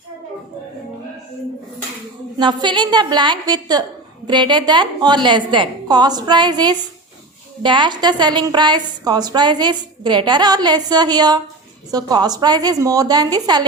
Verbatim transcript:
Now fill in the blank with greater than or less than. Cost price is dash the selling price. Cost price is greater or lesser here. So cost price is more than the selling